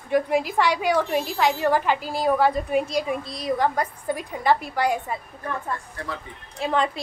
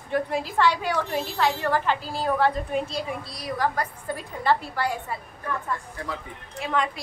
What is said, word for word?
जो पच्चीस है वो पच्चीस ही होगा, तीस नहीं होगा, जो बीस है बीस ही होगा, बस सभी ठंडा पी पाए ऐसा। MRP MRP